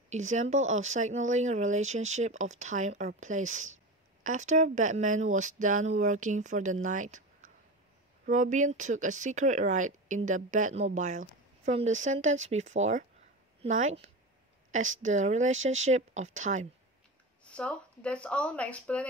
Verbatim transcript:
Example of signaling a relationship of time or place. After Batman was done working for the night, Robin took a secret ride in the Batmobile. From the sentence before, night as the relationship of time. So, that's all my explanation.